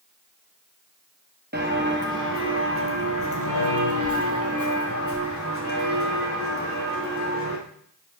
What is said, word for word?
(no speech)